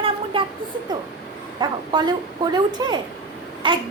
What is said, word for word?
আম্মু ডাকতেছে তো, দেখো কলে কোলে উঠে এক